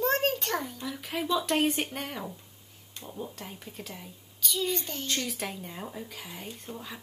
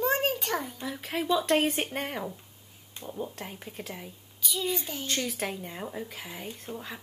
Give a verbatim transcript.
Morning time. Okay, what day is it now? What what day? Pick a day. Tuesday. Tuesday now, okay. So what happened?